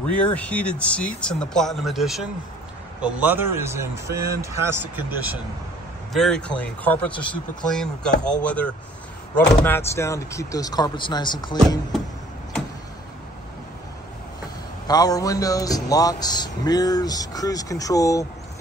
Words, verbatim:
Rear heated seats in the Platinum Edition. The leather is in fantastic condition. Very clean. Carpets are super clean. We've got all-weather rubber mats down to keep those carpets nice and clean. Power windows, locks, mirrors, cruise control.